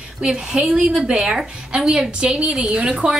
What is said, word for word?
we have Haley the bear, and we have Jamie the unicorn.